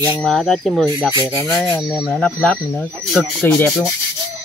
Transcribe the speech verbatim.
Dân mà đã chín mười, đặc biệt là nó nem mà nó nắp nắp nó cực kỳ đẹp luôn.